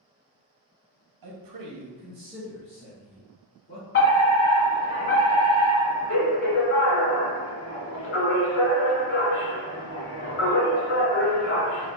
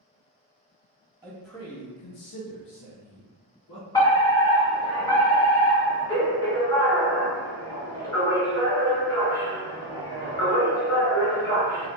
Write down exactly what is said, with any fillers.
I pray you consider, said he. What? Await further instruction. Await further instruction.